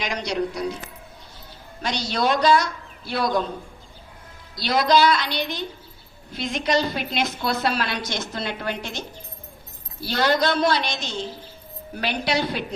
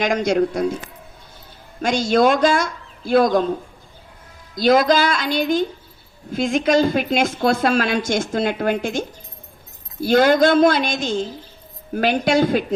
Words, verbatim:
చేయడం జరుగుతుంది. మరి యోగా యోగము యోగా అనేది ఫిజికల్ ఫిట్నెస్ కోసం మనం చేస్తున్నటువంటిది. యోగము అనేది మెంటల్ ఫిట్నెస్.